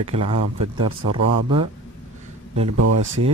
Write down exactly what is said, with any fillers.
بشكل عام في الدرس الرابع للبواسير.